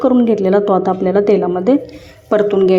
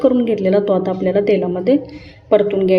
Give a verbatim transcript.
करून घेतलेला तो आता आपल्याला तेलामध्ये परतून घ्यायचा.